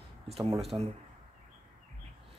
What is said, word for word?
Me está molestando.